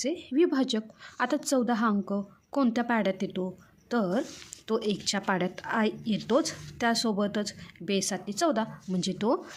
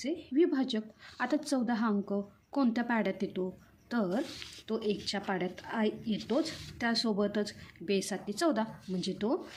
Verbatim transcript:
चे विभाजक. आता चौदा हा अंक कोणत्या पाड्यात येतो तर तो एकच्या पाड्यात आ येतोच, त्यासोबतच बेसाती चौदा म्हणजे तो